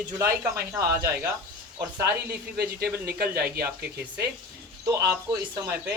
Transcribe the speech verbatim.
जुलाई का महीना आ जाएगा और सारी लीफी वेजिटेबल निकल जाएगी आपके खेत से, तो आपको इस समय पे